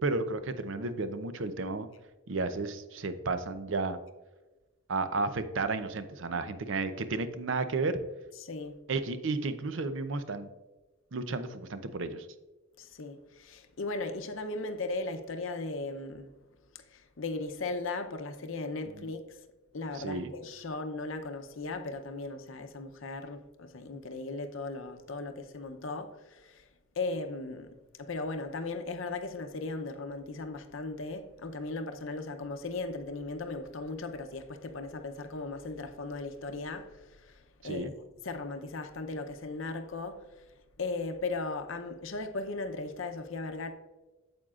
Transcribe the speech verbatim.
pero creo que terminan desviando mucho el tema y a veces se pasan ya a, a afectar a inocentes, a nada, gente que, que tiene nada que ver Sí, y que, y que incluso ellos mismos están luchando bastante por ellos. sí. Y bueno, y yo también me enteré de la historia de, mm, de Griselda por la serie de Netflix. La verdad es que Sí, yo no la conocía, pero también, o sea, esa mujer, o sea, increíble todo lo, todo lo que se montó. Em, pero bueno, también es verdad que es una serie donde romantizan bastante, aunque a mí en lo personal, o sea, como serie de entretenimiento me gustó mucho, pero si después te pones a pensar como más el trasfondo de la historia, eh, sí, se romantiza bastante lo que es el narco. Eh, pero am, yo después vi una entrevista de Sofía Vergara